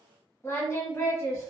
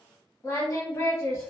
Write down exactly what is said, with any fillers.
London Bridge is